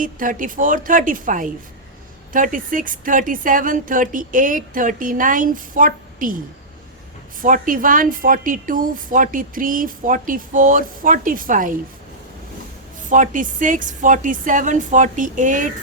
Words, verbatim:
thirty-four, thirty-five, thirty-six, thirty-seven, thirty-eight, thirty-nine, forty, forty-one, forty-two, forty-three, forty-four, forty-five, forty-six, forty-seven, forty-eight,